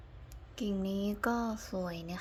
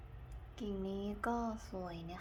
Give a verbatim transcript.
กิ่งนี้ก็สวยนะ